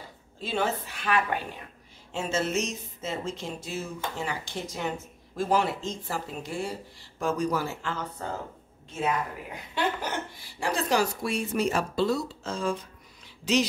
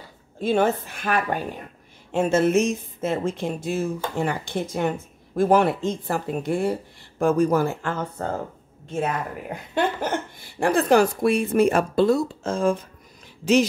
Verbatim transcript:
you know, it's hot right now. And the least that we can do in our kitchens, we want to eat something good, but we want to also get out of there. Now I'm just going to squeeze me a bloop of Dijon.